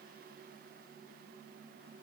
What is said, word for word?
(no speech)